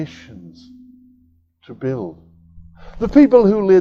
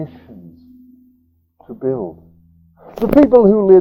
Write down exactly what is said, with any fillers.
conditions to build. The people who live